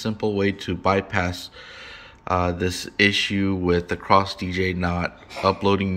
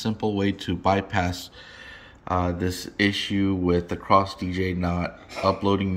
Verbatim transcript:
Simple way to bypass uh, this issue with the Cross D J not uploading